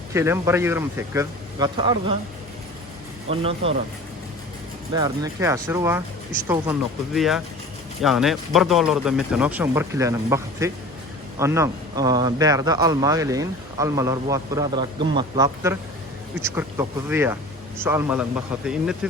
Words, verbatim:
Kelim bir yigirmi sekiz gatı arda. Ondan sonra bärdine käşir var. üç doksan dokuz diýär. Yani bir dollarda meten okşan bir kiloning bahyty. Ondan bärde alma geleyin. Almalar bu wagt birazrak gymmatlapdyr. üç kırk dokuz diýär. Şu almaların bahyty. Indi